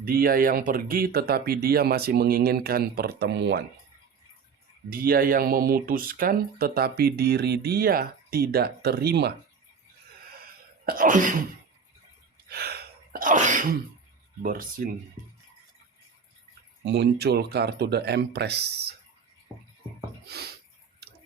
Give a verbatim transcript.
Dia yang pergi tetapi dia masih menginginkan pertemuan. Dia yang memutuskan tetapi diri dia tidak terima. Bersin. Muncul kartu The Empress.